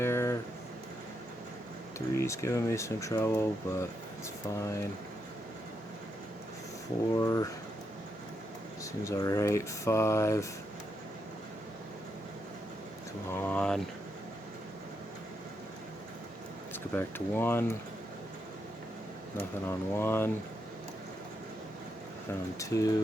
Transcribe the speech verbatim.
there. Three's giving me some trouble, but it's fine. Four seems alright. Five. Come on. Let's go back to one. Nothing on one. Found two.